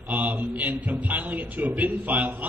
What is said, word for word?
um, and compiling it to a bin file